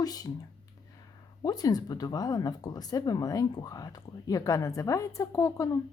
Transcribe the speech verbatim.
Осінь. Осінь збудувала навколо себе маленьку хатку, яка називається коконом.